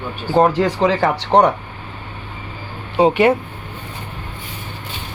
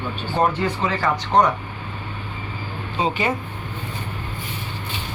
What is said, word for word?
Gorgeous করে কাজ করা। ওকে